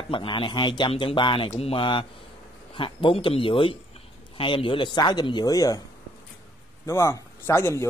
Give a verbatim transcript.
Mặt nạ này hai trăm chân ba này cũng bốn trăm rưỡi, hai trăm rưỡi là sáu trăm rưỡi rồi, đúng không? sáu trăm rưỡi.